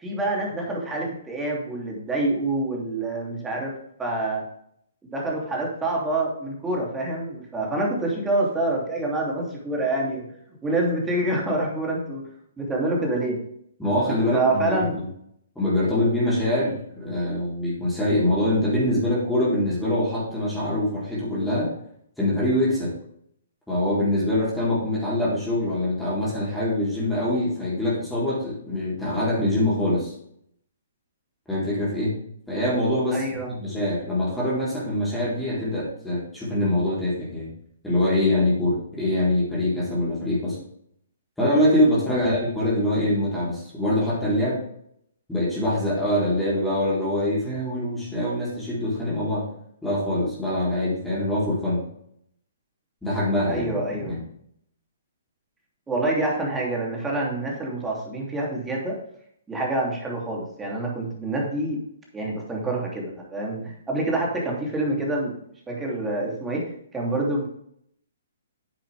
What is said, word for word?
في بقى ناس دخلوا في حالة اكتئاب، واللي اتضايقوا، واللي مش عارف آه، دخلوا في حالات صعبة من كورة، فاهم؟ ف- فأنا كنت بشوف كده بستغرب، إيه يا جماعة ده ماتش كورة يعني، وناس بتجري ورا كورة، انتوا بتعملوا كده ليه؟ ما هو خلي بالك، ففعلا. هم هم بيرتبط بيه مشاعر، آه، بيكون سيء الموضوع. انت بالنسبه لك كوره، بالنسبه له هو حط مشاعره وفرحته كلها في ان فريقه يكسب. فهو بالنسبه له، عرفت لما يكون متعلق بالشغل، ولا متع- او مثلا حابب الجيم قوي، فيجي لك اصابه ت- تقعدك من الجيم خالص. فاهم الفكره في ايه؟ فهي الموضوع بس ايوه. مشاعر. لما تخرج نفسك من المشاعر دي، هتبدا ت- تشوف ان الموضوع تافه يعني. اللي هو ايه يعني كوره؟ ايه يعني فريق كسب ولا فريق خسر؟ فانا دلوقتي بتفرج عليها مجرد اللي هو ايه، المتعه بس. وبرضه حتى اللعب بقتش بحزق قوي على اللعب بقى، ولا اللي هو ايه فاول ومش فاول، الناس تشد وتتخانق مع بعض. لا خالص، بلعب عادي، فاهم؟ اللي هو فور فن. ده حجمها يعني. ايوه. ايوه. والله دي احسن حاجة، لان فعلا الناس المتعصبين فيها بزيادة دي حاجة مش حلوة خالص. يعني انا كنت من الناس دي، يعني بستنكرها كده، فاهم؟ قبل كده حتى كان في فيلم كده، مش فاكر آه، اسمه ايه، كان برضو